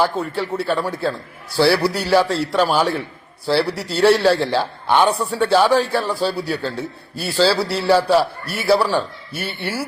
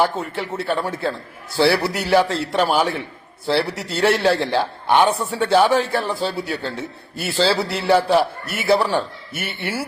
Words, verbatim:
വാക്ക് ഒരിക്കൽ കൂടി കടമെടുക്കുകയാണ്. സ്വയബുദ്ധി ഇല്ലാത്ത ഇത്തരം ആളുകൾ, സ്വയബുദ്ധി തീരെയില്ലായല്ല, ആർ എസ് എസിന്റെ ജാഥ നയിക്കാനുള്ള സ്വയബുദ്ധിയൊക്കെ ഉണ്ട്. ഈ സ്വയബുദ്ധി ഇല്ലാത്ത ഈ ഗവർണർ, ഈ